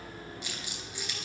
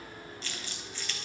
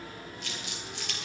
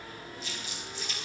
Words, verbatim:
(no speech)